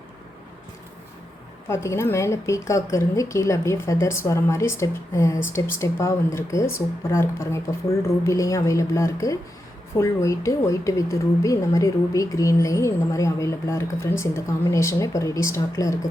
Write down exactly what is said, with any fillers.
பார்த்திங்கன்னா மேலே பீகாக் இருந்து கீழே அப்படியே ஃபெதர்ஸ் வர மாதிரி ஸ்டெப் ஸ்டெப் ஸ்டெப்பாக வந்திருக்கு. சூப்பராக இருக்குது பாருங்கள். இப்போ ஃபுல் ரூபிலையும் அவைலபிளாக இருக்குது. Full white white with Ruby, இந்த மாதிரி ரூபி க்ரீன்லேயும் இந்த மாதிரி அவைலபிளாக இருக்குது ஃப்ரெண்ட்ஸ். இந்த காம்பினேஷனில் இப்போ ரெடி ஸ்டாக்கில் இருக்குது.